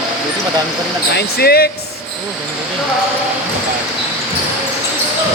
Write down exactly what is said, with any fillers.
Buti madami pa rin na. nine six! Oh, ganun din.